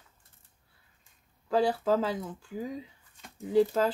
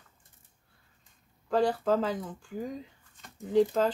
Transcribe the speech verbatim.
Pas l'air pas mal non plus. Les pages